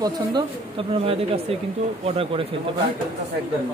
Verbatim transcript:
পছন্দ তো আপনারা ভাইদের কাছ থেকে কিন্তু অর্ডার করে ফেলতে পারেন।